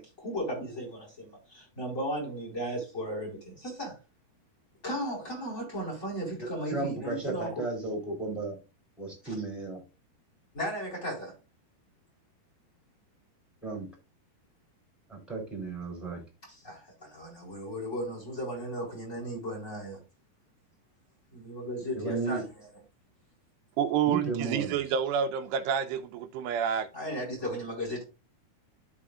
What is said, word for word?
kikubwa kabisa hivi wanasema number one ni diaspora remittance. Sasa kama kama watu wanafanya vitu kama hivi, Trump kashakataza huko kwamba wasitume hela. Nani amekataza? Trump hataki na hela zake. Ah bana wana wewe wewe wewe unazungumza maneno kwenye nani bwana haya. Ni magazeti ya sana. Ulikizizo za ula utamkataje kutuma hela yake? Haya ni hadithi kwenye magazeti.